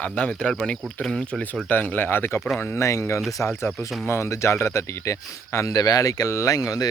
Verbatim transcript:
அதான் வித்ரால் பண்ணி கொடுத்துருன்னு சொல்லி சொல்லிட்டாங்களே. அதுக்கப்புறம் என்ன இங்கே வந்து சால்சாப்பு சும்மா வந்து ஜாலரை தட்டிக்கிட்டு அந்த வேலைக்கெல்லாம் இங்கே வந்து